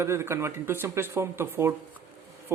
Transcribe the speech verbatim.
convert into simplest form the four